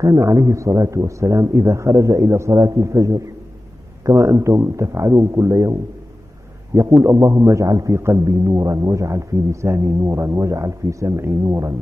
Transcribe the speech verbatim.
كان عليه الصلاة والسلام إذا خرج إلى صلاة الفجر كما أنتم تفعلون كل يوم يقول اللهم اجعل في قلبي نورا واجعل في لساني نورا واجعل في سمعي نورا